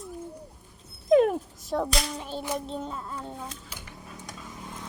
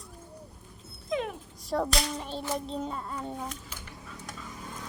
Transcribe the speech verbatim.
Sobrang nailagay na ano.